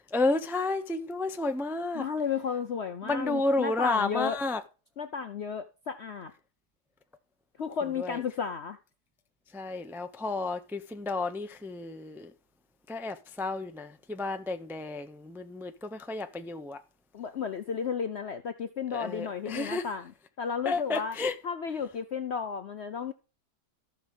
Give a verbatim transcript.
เออ ใช่ จริงด้วย สวยมาบ้ก านเลยเป็นคนสวยมามันก ดูหรูหหน้าราต่างเยมอะ ก หน้าต่างเยอะ สะอาด ทุกคเห็นนมีด้วกาย รศึกษา ใช่ แล้วพอ Gryffindor นี่คือ ก็แอบเศร้าอยู่นะ ที่บ้านแดง ๆ มืด ๆ ก็ไม่ค่อยอยากไปอยู่อะ เหมือน เหมือน Slytherin นั่นแหละ แต่ เอ Gryffindor ดีหน่อยที่มีหน้าอ ต่าง แต่เรารู้สึกว่า ถ้าไปอยู่ Gryffindor มันจะต้อง